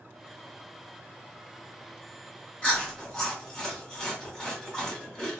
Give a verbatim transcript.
(no speech)